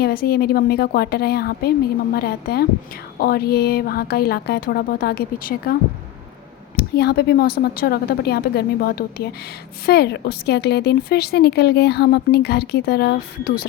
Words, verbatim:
वैसे ये मेरी मम्मी का क्वार्टर है, यहाँ पे मेरी मम्मा रहते हैं, और ये वहाँ का इलाका है थोड़ा बहुत आगे पीछे का। यहाँ पे भी मौसम अच्छा हो रखा था, बट यहाँ पे गर्मी बहुत होती है। फिर उसके अगले दिन फिर से निकल गए हम अपने घर की तरफ। दूसरा